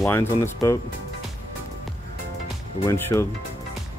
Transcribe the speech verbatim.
Lines on this boat. The windshield